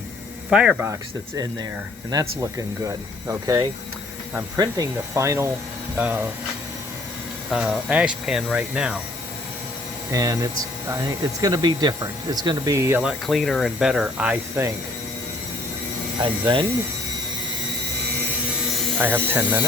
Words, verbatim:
firebox that's in there, and that's looking good. Okay, I'm printing the final uh, uh, ash pan right now, and it's I, it's going to be different. It's going to be a lot cleaner and better, I think. And then I have ten minutes.